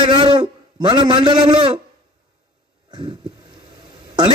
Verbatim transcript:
గారు మన మండలంలో